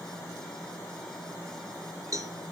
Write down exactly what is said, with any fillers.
(no speech)